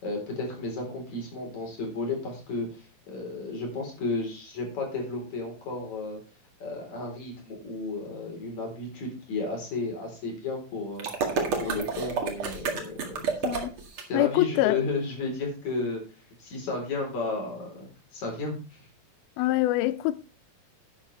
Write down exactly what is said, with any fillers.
euh, peut-être mes accomplissements dans ce volet parce que euh, je pense que j'ai pas développé encore euh, euh, un rythme ou euh, une habitude qui est assez, assez bien pour, euh, pour le faire. Mais, euh, Ouais. c'est Bah la vie, écoute, je, euh, je vais dire que si ça vient, bah, ça vient. ouais, ouais, écoute.